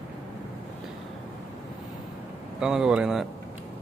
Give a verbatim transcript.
ഇതാന്നൊക്കെ പറയുന്നത്